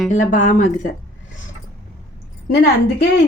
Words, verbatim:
ఇలా బాగా మగ్గుతాయి. నేను అందుకే